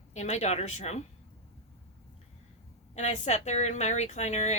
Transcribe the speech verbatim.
in my daughter's room. And I sat there in my recliner